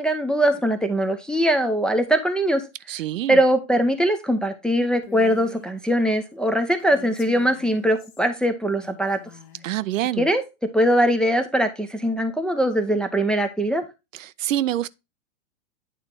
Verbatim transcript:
tengan dudas con la tecnología o al estar con niños, Sí. pero permíteles compartir recuerdos o canciones o recetas en su idioma sin preocuparse por los aparatos. Ah, Si bien. quieres, te puedo dar ideas para que se sientan cómodos desde la primera actividad. Sí, me gusta